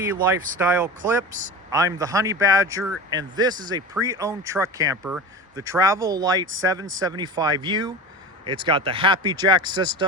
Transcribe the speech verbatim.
Lifestyle Clips. I'm the Honey Badger, and this is a pre-owned truck camper, the Travel Light seven seventy-five U. It's got the Happy Jack system.